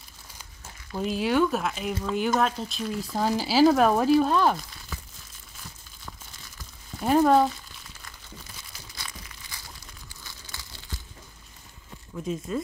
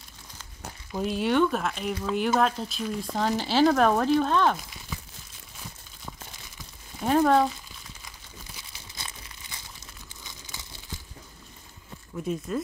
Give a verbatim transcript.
What do you got, Avery? You got the chewy son. Annabelle, what do you have? Annabelle. What is this?